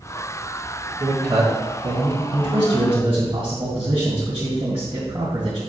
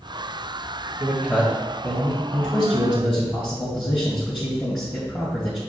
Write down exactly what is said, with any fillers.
He would cut, film, and twist you into those impossible positions which he thinks it proper that you